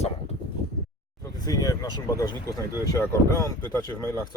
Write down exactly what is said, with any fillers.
samochód. Tradycyjnie w naszym bagażniku znajduje się akordeon. Pytacie w mailach, co